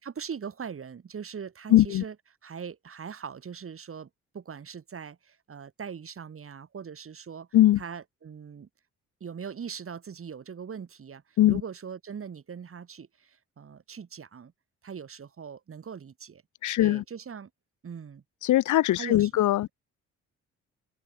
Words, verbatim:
他不是一个坏人，就是他其嗯。实还还好，就是说不管是在，呃，待遇上面啊，或者是说嗯。他，嗯，有没有意识到自己有这个问题呀，如嗯。果说真的你跟他去呃，去讲，他有时候能够理解。对，是。就像嗯，其实他只是他有时一个